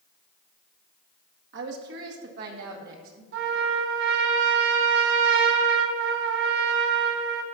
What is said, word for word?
I was curious to find out next.